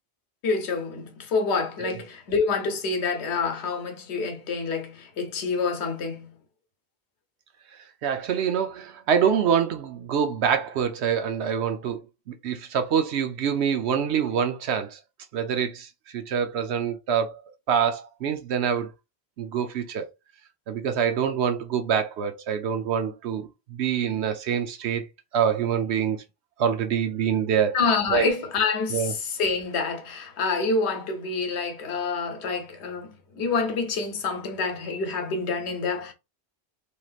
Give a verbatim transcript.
Future for what? Like, do you want to say that uh, how much you attain, like achieve or something? Yeah, actually, you know, I don't want to go backwards. I, and I want to, if suppose you give me only one chance, whether it's future, present, or past, means then I would go future. Uh, because I don't want to go backwards. I don't want to be in the same state our human beings already been there. Uh, Like, if I'm yeah, saying that uh, you want to be like uh, like uh, you want to be change something that you have been done in the